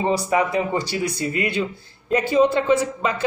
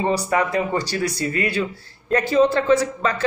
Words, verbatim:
gostado, tenham curtido esse vídeo. E aqui outra coisa bacana